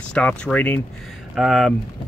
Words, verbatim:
stops raining. Um,